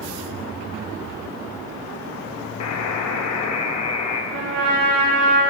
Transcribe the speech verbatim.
(no speech)